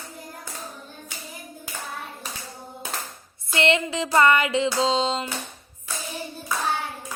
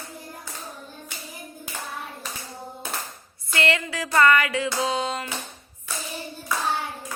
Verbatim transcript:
சேர்ந்து பாடுவோம்.